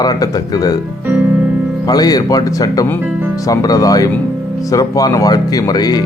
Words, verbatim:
பாராட்டத்தக்கது. பழைய ஏற்பாட்டு சட்டமும் சம்பிரதாயமும் சிறப்பான வாழ்க்கை முறையை